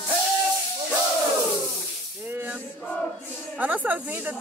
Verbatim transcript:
A nossa vida